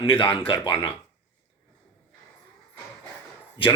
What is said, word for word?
निदान कर पाना।